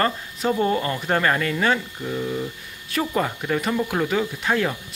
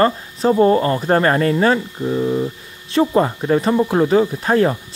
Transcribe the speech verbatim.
서버 어, 그 다음에 안에 있는 그 쇼과 그 다음에 텀버클로드 그 타이어